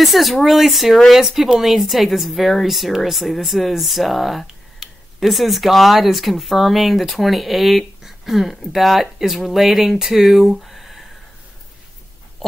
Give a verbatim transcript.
This is really serious. People need to take this very seriously. This is uh, this is God is confirming the twenty-eight that is relating to